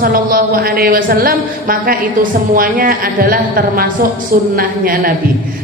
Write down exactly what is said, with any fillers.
Sallallahu Alaihi Wasallam, maka itu semuanya adalah termasuk sunnahnya Nabi.